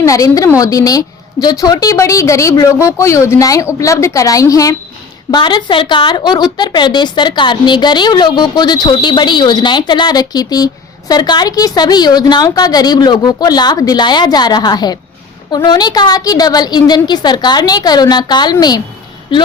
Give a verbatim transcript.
नरेंद्र मोदी ने जो छोटी बड़ी गरीब लोगों को योजनाएं उपलब्ध कराई हैं। भारत सरकार और उत्तर प्रदेश सरकार ने गरीब लोगों को जो छोटी बड़ी योजनाएं चला रखी थी, सरकार की सभी योजनाओं का गरीब लोगों को लाभ दिलाया जा रहा है। उन्होंने कहा कि डबल इंजन की सरकार ने कोरोना काल में